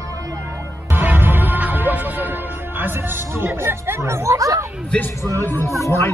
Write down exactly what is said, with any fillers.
As it stalks its prey, this bird will fly